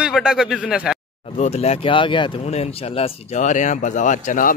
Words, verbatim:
बड़ा कोई बिजनेस है। अब वो लेके आ गया तो हूं इंशाल्लाह असीं जा रहे हैं बाजार चनाब।